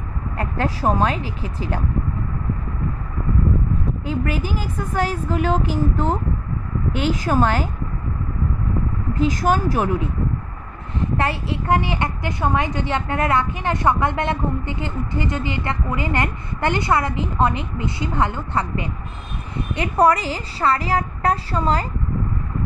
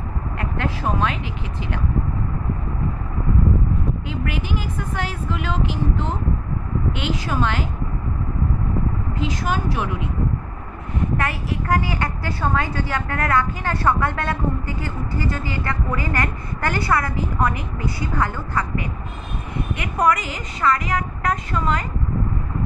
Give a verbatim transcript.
একটা সময় রেখেছিলাম। এই ব্রিদিং এক্সারসাইজগুলো কিন্তু এই সময় ভীষণ জরুরি। তাই এখানে একটা সময় যদি আপনারা রাখেন আর সকালবেলা ঘুম থেকে উঠে যদি এটা করে নেন তাহলে সারাদিন অনেক বেশি ভালো থাকবেন। এরপরে সাড়ে আটটার সময়